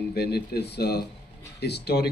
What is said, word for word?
when it is uh, historic